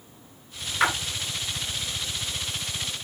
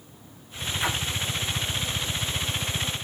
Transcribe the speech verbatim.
(no speech)